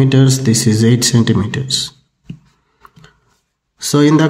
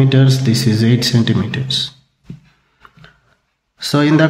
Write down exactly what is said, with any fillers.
meters, this is eight centimeters. So in the